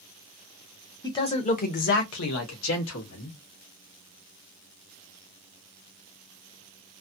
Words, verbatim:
He doesn't look exactly like a gentleman.